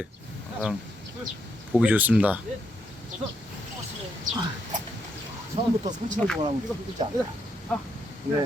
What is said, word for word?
항상 보기 좋습니다. 처음부터 삼천을 원하면 이거 끄지 않아.